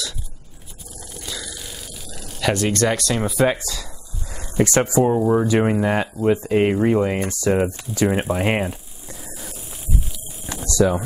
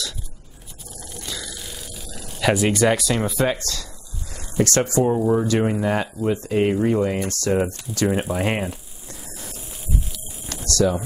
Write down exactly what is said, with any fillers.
Has the exact same effect, except for we're doing that with a relay instead of doing it by hand. So